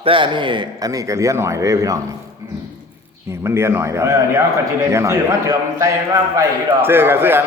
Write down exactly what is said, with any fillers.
แต่อันนี้อันนี้ก็เลี้ยหน่อยเลยพี่น้องนี่มันเลี้ยหน่อยแล้วเดี๋ยวก็จะได้ซื้อมาเติมใจมาไปพี่ดอกซื้อก็ซื้อ